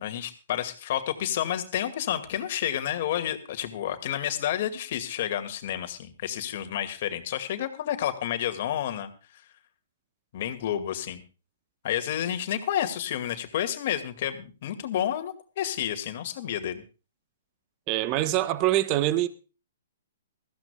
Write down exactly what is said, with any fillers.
A gente parece que falta opção, mas tem opção, é porque não chega, né? Hoje, tipo, aqui na minha cidade é difícil chegar no cinema assim, esses filmes mais diferentes. Só chega quando é aquela comédia zona, bem Globo assim. Aí às vezes a gente nem conhece o filme, né? Tipo esse mesmo, que é muito bom, eu não conhecia assim, não sabia dele. É, mas a- aproveitando, ele